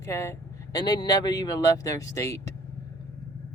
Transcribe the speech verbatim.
Okay? And they never even left their state.